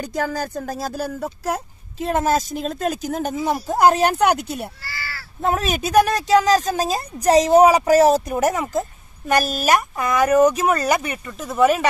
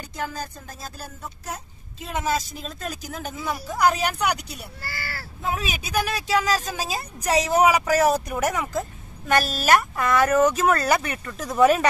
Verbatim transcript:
അടിക്കാന്ന് വെച്ചിട്ടുണ്ടെങ്കിൽ അതിലെന്തൊക്കെ കീടനാശിനികൾ തെളിക്കുന്നുണ്ടെന്ന് നമുക്ക് അറിയാൻ സാധിക്കില്ല. നമ്മൾ വീട്ടിൽ തന്നെ വെക്കാന്ന് വെച്ചിട്ടുണ്ടെങ്കിൽ ജൈവ വളപ്രയോഗത്തിലൂടെ നമുക്ക് നല്ല ആരോഗ്യമുള്ള ബീട്രൂട്ട് ഇതുപോലെ ഉണ്ടാകും.